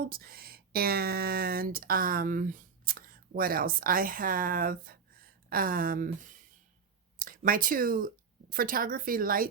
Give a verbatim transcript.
and um, what else? I have um, my two photography light